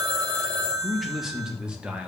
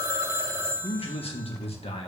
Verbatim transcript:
Scrooge listened to this dialogue